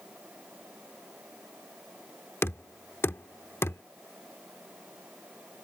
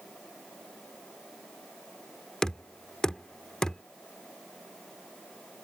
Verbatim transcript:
(no speech)